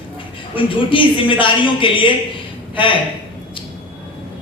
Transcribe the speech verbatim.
उन झूठी जिम्मेदारियों के लिए है